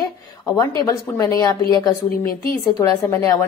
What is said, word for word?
और one table spoon मैंने यहाँ पे लिया कसूरी मेथी, इसे थोड़ा सा मैंने